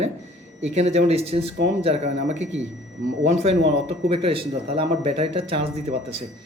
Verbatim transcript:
এখানে যেমন রেজিস্ট্যান্স কম, যার কারণে আমাকে কি ওয়ান পয়েন্ট ওয়ান অত খুব একটা রেজিস্ট্যান্স, তাহলে আমার ব্যাটারিটা চার্জ দিতে পারতেছে।